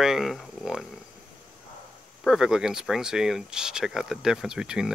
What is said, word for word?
spring, one perfect looking spring, so you can just check out the difference between the